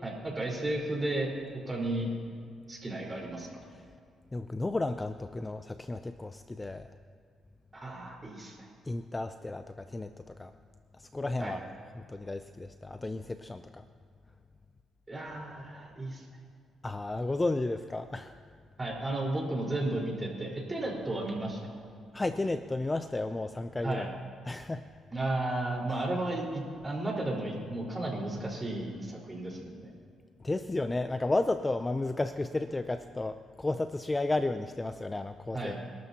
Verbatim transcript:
はい。なんか エスエフ で他に好きな映画ありますか？で僕ノーラン監督の作品は結構好きで、ああー、いいっすね。インターステラーとかテネットとか、そこら辺ははいはいはい。本当に大好きでした。あとインセプションとか。いやー、いいっすね。ああ、ご存知ですか？ はい。あの、僕も全部見てて、え、テネットは見ました？はい、テネット見ましたよ、もうさんかいぐらい。はい。あー、まあ、あれはい、あの中でもいもうかなり難しい作品ですもんね。ですよね。なんかわざとまあ難しくしてるというか、ちょっと考察しがいがあるようにしてますよね、あの構成。はい。